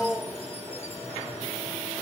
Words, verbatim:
(no speech)